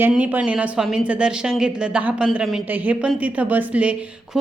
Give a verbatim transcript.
यांनी पण आहे ना स्वामींचं दर्शन घेतलं. दहा पंधरा मिनटं हे पण तिथं बसले. खूप